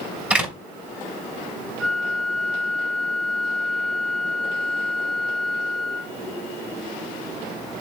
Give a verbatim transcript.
(no speech)